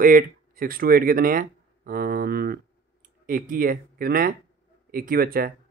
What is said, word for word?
Eight, six to eight कितने हैं, एक ही है, कितने हैं, एक ही बच्चा है।